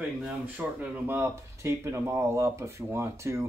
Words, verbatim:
them, shortening them up, taping them all up if you want to.